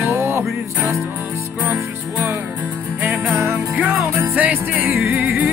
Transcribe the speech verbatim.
War is just a scrumptious word, and I'm gonna taste it.